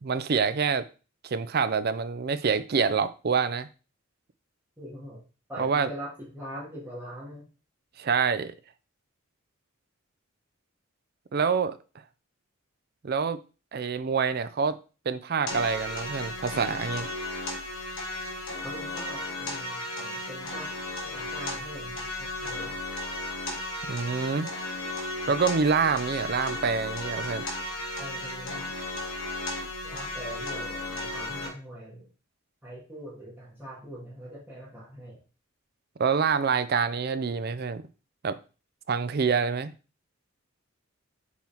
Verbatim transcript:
มันเสียแค่เข็มขัดอะแต่มันไม่เสียเกียรติหรอกกูว่านะคือเขาบอกต่อยเพราะว่าจะรับสิบล้านสิบกว่าล้านนะใช่แล้วแล้วไอ้มวยเนี่ยเขาเป็นภาคอะไรกันนะเพื่อนภาษาอย่างงี้เขาเป็นภาคอืมเป็นภาคภาคกลางด้วยภาคไทยอืมแล้วก็มีล่ามเนี่ยล่ามแปลงเนี่ยเพื่อนใช่เป็นภาคภาคแปลด้วยตอนที่นักมวยไทยพูดหรือต่างชาติพูดเนี่ยเขาจะแปลภาษาให้แล้วล่ามรายการนี้ดีไหมเพื่อนแบบฟังเคลียร์เลยไหม